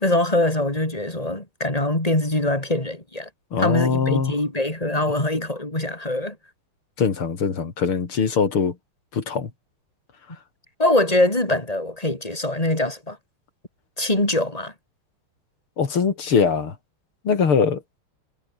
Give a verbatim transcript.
那时候喝的时候，我就觉得说，感觉好像电视剧都在骗人一样。他们是一杯接哦，一杯喝，然后我喝一口就不想喝了。正常正常，可能接受度不同。不过我觉得日本的我可以接受，那个叫什么清酒嘛？哦，真假？那个